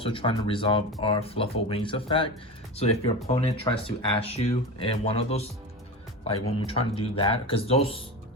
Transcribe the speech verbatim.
Also trying to resolve our fluffle wings effect. So if your opponent tries to ash you in one of those, like when we're trying to do that, because those